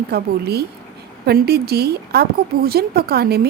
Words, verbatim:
का बोली, पंडित जी आपको भोजन पकाने में